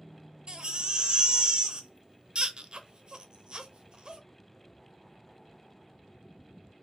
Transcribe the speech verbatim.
(no speech)